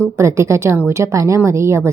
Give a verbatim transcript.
प्रत्येकाच्या अंघोळीच्या पाण्यामध्ये या